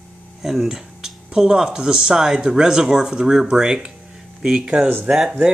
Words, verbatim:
and pulled off to the side the reservoir for the rear brake, because that there